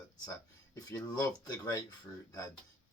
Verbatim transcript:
But uh, if you love the grapefruit, then